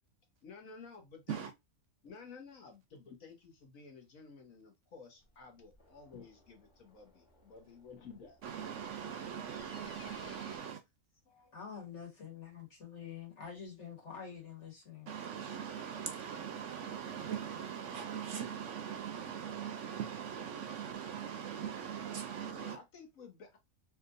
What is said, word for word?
No, no, no, but th- no, no, no. Th- But thank you for being a gentleman, and of course, I will always give it to Bubby. Bubby, what you got? I don't have nothing actually. I just been quiet and listening. I think we're back.